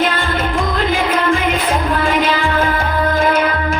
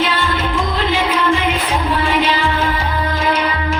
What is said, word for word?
पूर्ण कमल समाना।